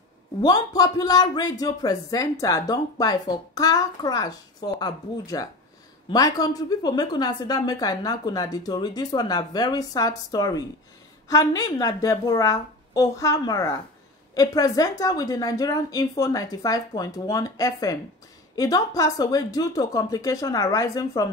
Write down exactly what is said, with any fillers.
One popular radio presenter don kpai for car crash for Abuja. My country people, make una sit down, make I knack una the tori. This one a very sad story. Her name na Deborah Ohamara, a presenter with the Nigerian Info ninety-five point one F M. It don't pass away due to complication arising from